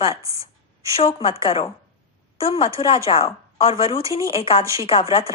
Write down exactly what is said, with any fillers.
वत्स, शोक मत करो, तुम मथुरा जाओ और वरुथिनी एकादशी का व्रत